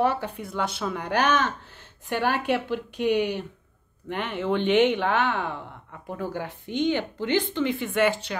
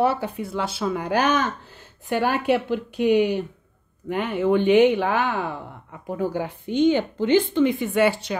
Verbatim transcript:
fiz lachonará? Será que é porque, né, eu olhei lá a pornografia? Por isso tu me fizeste